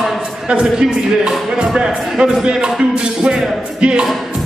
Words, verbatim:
That's a cutie there. When I rap, understand I do this well. Yeah.